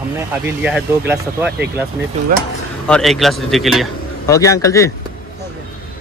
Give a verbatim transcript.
हमने अभी लिया है दो गिलास सतुआ, एक गिलास मैं पीऊँगा और एक गिलास दीदी के लिए। हो गया अंकल जी?